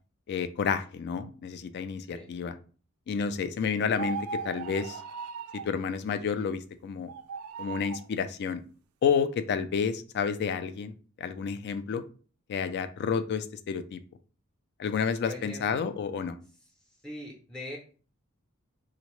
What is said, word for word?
eh, coraje, ¿no? Necesita okey. iniciativa. Y no sé, se me vino a la mente que tal vez, si tu hermano es mayor, lo viste como como una inspiración, o que tal vez sabes de alguien, algún ejemplo que haya roto este estereotipo. ¿Alguna vez lo Por has pensado ejemplo, o o no? sí, de